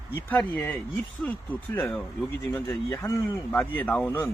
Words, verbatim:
이파리의 입술도 틀려요. 여기 지금 현재 이 한 마디에 나오는